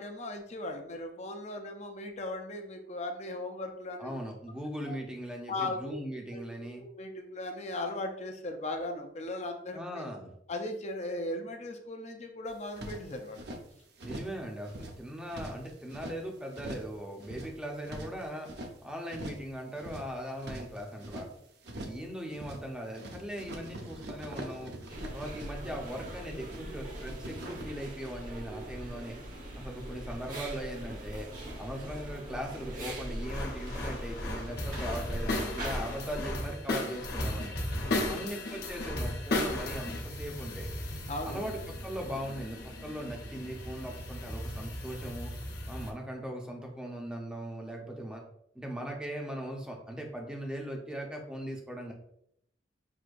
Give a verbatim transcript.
ఏమో ఇచ్చేవాడు. మీరు ఫోన్‌లోనేమో మీట్ అవ్వండి. మీకు అన్ని హోంవర్క్‌లని అవును. గూగుల్ మీటింగ్‌లని ఆ! చెప్పి, జూమ్ మీటింగ్‌లని మీటింగ్‌లని అలవాటు చేశారు బాగాను. పిల్లలందరికీ ఆ! అది చె ఎలిమెంటరీ స్కూల్ నుంచి కూడా మొదలుపెట్టేసారు వాళ్ళు. నిజమేనండి. అసలు చిన్న అంటే చిన్న లేదు, పెద్ద లేదు. బేబీ క్లాస్ అయినా గూడా ఆన్‌లైన్ మీటింగ్ అంటారు. అది ఆన్‌లైన్ క్లాస్ అంటారు. ఏందో ఏం అర్థం కాలేదు. సర్లే ఇవన్నీ చూస్తూనే ఉన్నాం. తర్వాత ఈ మధ్య ఆ వర్క్ అనేది ఎక్కువ స్ట్రె స్ట్రెస్ ఎక్కువ ఫీల్ అయిపోయేవాడిని నేను ఆ టైంలోనే. అసలు కొన్ని సందర్భాల్లో ఏందంటే, అనవసరంగా క్లాసులకు పోకుండా ఏమంటే ఇన్సిడెంట్ అయిపోయింది, లెక్చర్ రావట్లేదు ఇలా అబద్ధాలు చెప్పి మరి కవర్ చేసుకునేవాడిని. తలనొప్పొచ్చేసేది ఒక ఫోన్‌లో మరి అంతసేపు ఉంటే. అలవాటు కొత్తల్లో బాగుండింది. కొత్తల్లో నచ్చింది. ఫోన్ నొక్కుతుంటే అదొక సంతోషము. ఆ! మనకంటూ ఒక సొంత ఫోన్ ఉందనడం, లేకపోతే మ అంటే మనకే మనం సొ అంటే పద్దెనిమిది ఏళ్ళు వచ్చాక ఫోన్ తీసుకోవడం